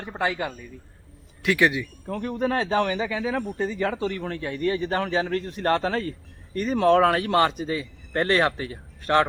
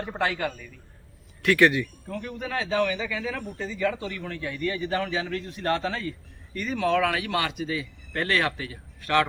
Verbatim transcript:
ਪਟਾਈ ਕਰ ਲਈ ਦੀ। ਠੀਕ ਹੈ ਜੀ। ਕਿਉਂਕਿ ਉਹਦੇ ਨਾਲ ਇਦਾਂ ਹੋ ਜਾਂਦਾ, ਕਹਿੰਦੇ ਨਾ ਬੂਟੇ ਦੀ ਜੜ ਤੋਰੀ ਹੋਣੀ ਚਾਹੀਦੀ ਹੈ। ਜਿੱਦਾਂ ਹੁਣ ਜਨਵਰੀ 'ਚ ਤੁਸੀਂ ਲਾਤਾ ਨਾ ਜੀ, ਇਹਦੀ ਮੌਲ ਆਣਾ ਜੀ ਮਾਰਚ ਦੇ ਪਹਿਲੇ ਹਫ਼ਤੇ 'ਚ ਸਟਾਰਟ